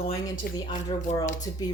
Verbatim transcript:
going into the underworld to be